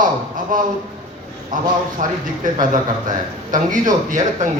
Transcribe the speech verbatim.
अब अब अब सारी दिक्कतें पैदा करता है। तंगी जो होती है ना, तंगी